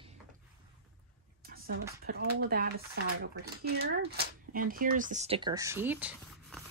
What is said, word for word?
So let's put all of that aside over here. And here's the sticker sheet.